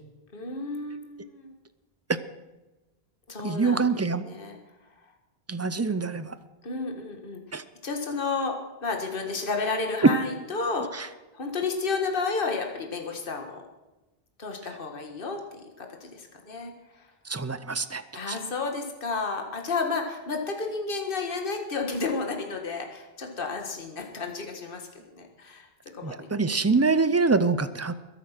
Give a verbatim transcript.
うーん。医療そうなんで関係がすね。混じるんであれば。うんうんうん。一応その、まあ、自分で調べられる範囲と、ほんとに必要な場合はやっぱり弁護士さんを通した方がいいよっていう形ですかね。そうなりますね。ああ、そうですか。あ、じゃあ、ま、全く人間がいらないってわけでもないので、ちょっと安心な感じがしますけどね。そこまでやっぱり信頼できるかどうかっては